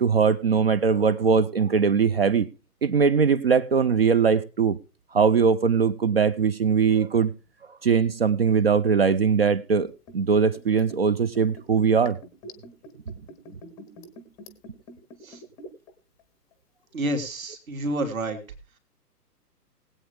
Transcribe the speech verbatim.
to hurt no matter what was incredibly heavy. It made me reflect on real life too, how we often look back wishing we could change something without realizing that uh, those experiences also shaped who we are. Yes, you are right.